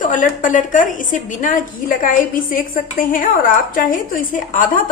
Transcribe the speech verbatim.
तो अलट पलट कर इसे बिना घी लगाए भी सेक सकते हैं और आप चाहे तो इसे आधा